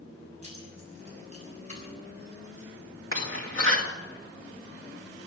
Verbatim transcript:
(no speech)